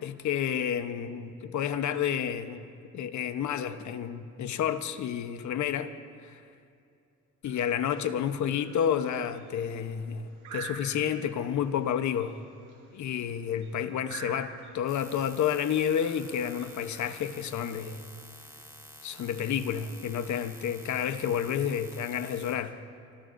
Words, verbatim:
es que, que podés andar de, de- en malla, en, en shorts y remera, y a la noche con un fueguito ya te, te es suficiente con muy poco abrigo. Y el país, bueno, se va toda, toda, toda la nieve y quedan unos paisajes que son de, son de película, que no te, te- cada vez que volvés eh, te dan ganas de llorar.